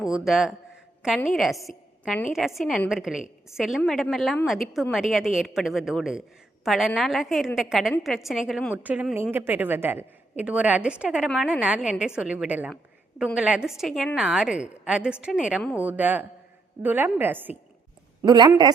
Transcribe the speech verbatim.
ஊதா. கன்னிராசி. கன்னிராசி நண்பர்களே, செல்லும் இடமெல்லாம் மதிப்பு மரியாதை ஏற்படுவதோடு பல நாளாக இருந்த கடன் பிரச்சனைகளும் முற்றிலும் நீங்க பெறுவதால் இது ஒரு அதிர்ஷ்டகரமான நாள் என்றே சொல்லிவிடலாம். உங்கள் அதிர்ஷ்ட எண் ஆறு. அதிர்ஷ்ட நிறம் ஊதா. துலாம் ராசி. துலாம் ராசி